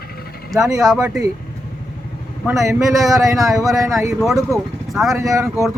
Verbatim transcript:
దాని కాబట్టి మన ఎమ్మెల్యే గారైనా ఎవరైనా ఈ రోడ్డుకు సహకరించాలని కోరుతూ